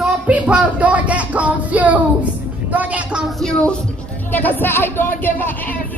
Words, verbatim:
No, people don't get confused. Don't get confused. They can say, I don't give a F.